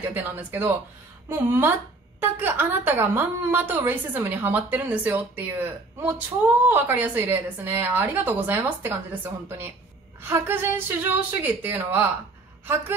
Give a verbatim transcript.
予定なんですけど、もう全くあなたがまんまとレイシズムにハマってるんですよっていう、もう超わかりやすい例ですね。ありがとうございますって感じですよ、本当に。白人至上主義っていうのは、白